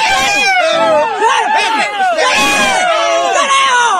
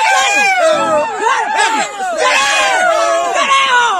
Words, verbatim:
¡Ganeo! ¡Ganeo!